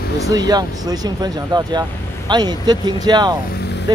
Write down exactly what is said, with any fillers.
也是一样，随性分享大家。啊，你这停车哦，你